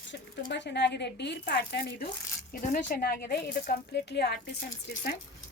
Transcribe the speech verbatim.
ತುಂಬ ಚೆನ್ನಾಗಿದೆ. Deere pattern ಇದು, ಇದನ್ನು ಚೆನ್ನಾಗಿದೆ. ಇದು ಕಂಪ್ಲೀಟ್ಲಿ ಆರ್ಟಿಸನ್ಸ್ ಡಿಸೈನ್.